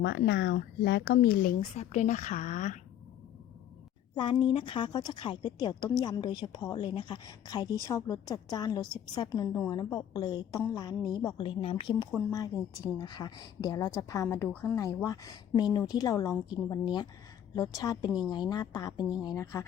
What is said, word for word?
มะนาวและก็มีเล้งแซ่บด้วยนะคะร้านนี้นะคะเขาจะขายก๋วยเตี๋ยวต้มยำโดยเฉพาะเลยนะคะใครที่ชอบรสจัดจ้านรสแซ่บๆนัวๆนะบอกเลยต้องร้านนี้บอกเลยน้ำเข้มข้นมากจริงๆนะคะเดี๋ยวเราจะพามาดูข้างในว่าเมนูที่เราลองกินวันนี้รสชาติเป็นยังไงหน้าตาเป็นยังไงนะคะ